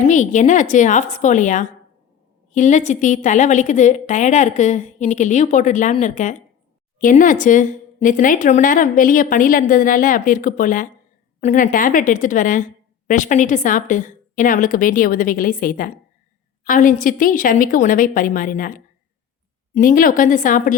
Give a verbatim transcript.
தன்வி என்ன ஆச்சு, ஆஃபீஸ் போகலையா? இல்லை சித்தி, தலை வலிக்குது, டயர்டாக இருக்குது, இன்றைக்கி லீவ் போட்டுடலாம்னு இருக்கேன். என்னாச்சு? நேற்று நைட் ரொம்ப நேரம் வெளியே பனியில் இருந்ததுனால அப்படி இருக்கு போல். உனக்கு நான் டேப்லெட் எடுத்துகிட்டு வரேன், ப்ரஷ் பண்ணிவிட்டு சாப்பிட்டு என அவளுக்கு வேண்டிய உதவிகளை செய்தார். அவளின் சித்தி ஷர்மிக்கு உணவை பரிமாறினார். நீங்களும் உட்காந்து சாப்பிடலாம்